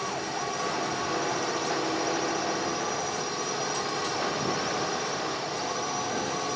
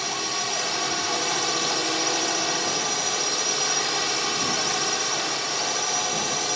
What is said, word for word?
(no speech)